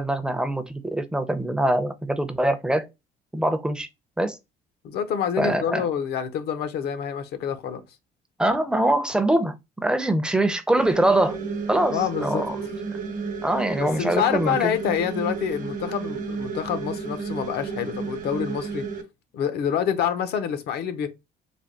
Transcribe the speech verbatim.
دماغنا يا عم وتيجي تقرفنا وتعمل لنا حاجات وتغير حاجات وبعض تمشي بس. بالظبط، هم ف عايزين يفضلوا يعني تفضل ماشية زي ما هي ماشية كده خلاص. اه ما هو سبوبة ماشي، مش مش كله بيتراضى اه خلاص هو. بالظبط. اه يعني هو بس مش مش عايز اكتر عارف من بقى كده. نهايتها ايه دلوقتي. المنتخب منتخب مصر نفسه ما بقاش حلو. طب والدوري المصري دلوقتي انت عارف مثلا الاسماعيلي بي...